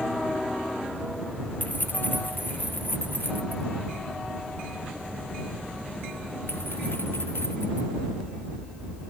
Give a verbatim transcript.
(no speech)